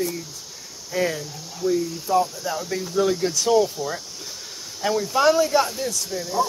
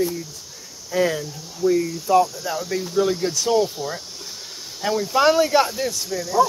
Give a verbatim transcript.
seeds, and we thought that that would be really good soil for it. And we finally got this finished.